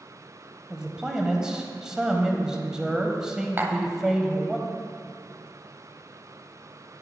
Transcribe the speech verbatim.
Of the planets, some, it was observed, seemed to be fading away.